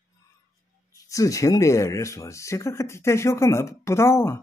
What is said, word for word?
知情的人说：“这个这小根本不到啊。”